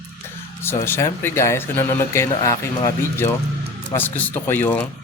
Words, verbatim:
So syempre guys, kung nanonood kayo ng aking mga video, mas gusto ko yung